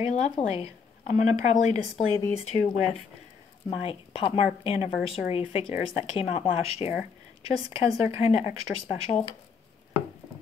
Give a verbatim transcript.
Very lovely. I'm going to probably display these two with my Pop Mart anniversary figures that came out last year, just because they're kind of extra special.